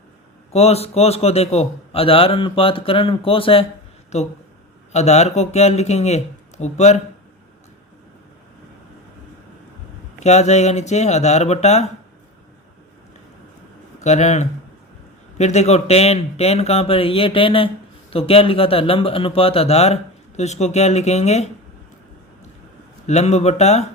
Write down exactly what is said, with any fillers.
कोस, कोस को देखो, आधार अनुपात कर्ण कोस है तो आधार को क्या लिखेंगे ऊपर, क्या आ जाएगा नीचे, आधार बटा कर्ण। फिर देखो टेन, टेन कहाँ पर है, ये टेन है तो क्या लिखा था लंब अनुपात आधार, तो इसको क्या लिखेंगे लंब बटा